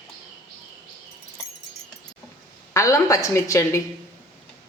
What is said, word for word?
అల్లం పచ్చిమిర్చి అండి.